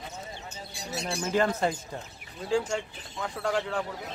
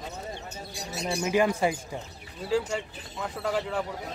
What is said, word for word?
মানে মিডিয়াম সাইজটা medium size পাঁচশো টাকা জোড়া পড়বে।